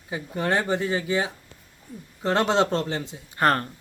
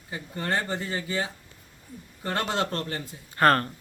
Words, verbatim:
કે ઘણી બધી જગ્યા ઘણા બધા પ્રોબ્લેમ છે. હા